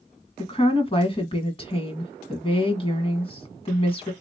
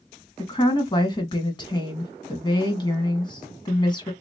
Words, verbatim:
The crown of life had been attained, the vague yearnings, the misrealized